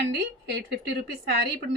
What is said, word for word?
అండి eight fifty rupees sari. ఇప్పుడు